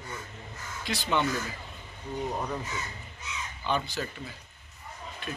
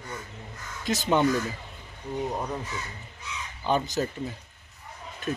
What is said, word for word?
किस मामले में? वो आर्म्स एक्ट में। आर्म्स एक्ट में।